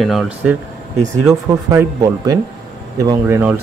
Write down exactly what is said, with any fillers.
রেনল্ডসের এই zero four five ball pen এবং Reynolds